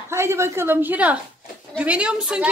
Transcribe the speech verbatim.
Haydi bakalım Hira. Güveniyor musun ki?